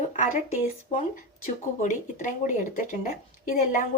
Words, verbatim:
അര ടീസ്പൂൺ ചുക്കുപൊടി ഇത്രയും കൂടി എടുത്തിട്ടുണ്ട്. ഇതെല്ലാം